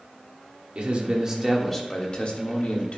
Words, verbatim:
It has been established by the testimony of